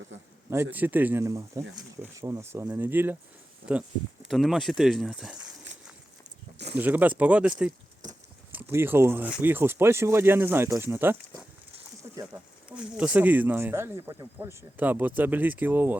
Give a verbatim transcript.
Навіть ще тижня нема, так? Що, що у нас сьогодні неділя, то, то нема ще тижня. Жеребець породистий. Приїхав, приїхав з Польщі вроді, я не знаю точно, так? Таке, так. То Сергій знає. З Бельгії, потім в Польщі. Так, бо це бельгійський вовоз.